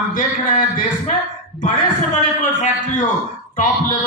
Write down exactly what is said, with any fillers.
हम देख रहे हैं देश में बड़े से बड़े कोई फैक्ट्री हो, टॉप लेवल